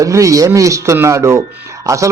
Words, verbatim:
తండ్రి ఏమి ఇస్తున్నాడో, అసలు